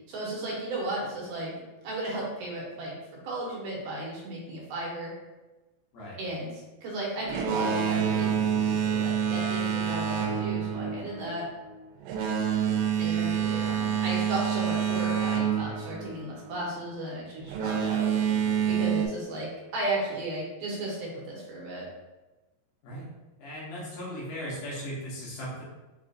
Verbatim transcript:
So I was just like, "You know what?" It's just like, "I'm gonna help pay my like, for college a bit by just making a Fiverr." Right. And 'cause, like, I just wanted to kinda like, get things that I wanted to do, so, like, I did that. And I got so much work, I, um, started taking less classes, and I actually just dropped out of it because it's just like, I actually, like, just gonna stick with this for a bit. Right. And that's totally fair, especially if this is something